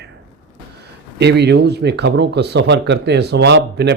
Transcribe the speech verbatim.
एवी news में खबरों का सफ़र करते हैं समाप्त।